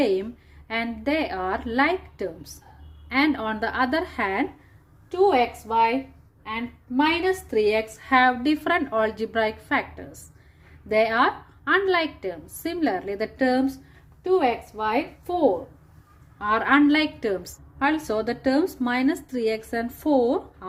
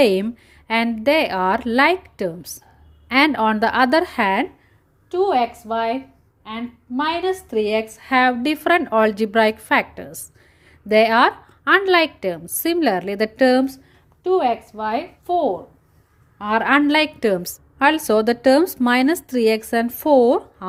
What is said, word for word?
same and they are like terms. And on the other hand, two x y and minus three x have different algebraic factors. They are unlike terms. Similarly, the terms two x y, four are unlike terms. Also, the terms minus three x and four